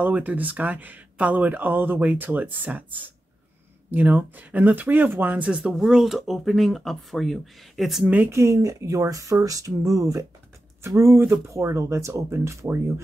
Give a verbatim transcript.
follow it through the sky, follow it all the way till it sets. You know, and the Three of Wands is the world opening up for you. It's making your first move through the portal that's opened for you.